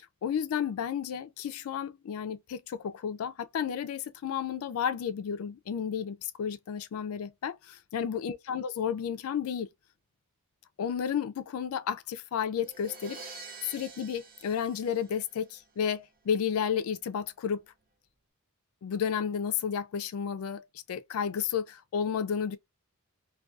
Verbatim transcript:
O yüzden bence ki şu an, yani, pek çok okulda hatta neredeyse tamamında var diye biliyorum, emin değilim, psikolojik danışman ve rehber. Yani, bu imkân da zor bir imkân değil. Onların bu konuda aktif faaliyet gösterip sürekli bir öğrencilere destek ve velilerle irtibat kurup bu dönemde nasıl yaklaşılmalı, işte, kaygısı olmadığını dü